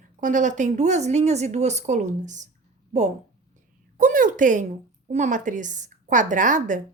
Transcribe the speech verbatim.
quando ela tem duas linhas e duas colunas? Bom, como eu tenho uma matriz quadrada,